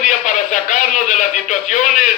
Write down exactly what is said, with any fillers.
para sacarnos de las situaciones